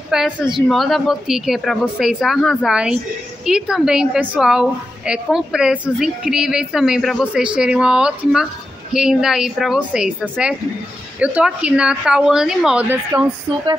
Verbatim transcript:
peças de moda boutique para vocês arrasarem. E também, pessoal, é, com preços incríveis também para vocês terem uma ótima renda aí para vocês, tá certo? Eu tô aqui na Tawane Modas, que é um super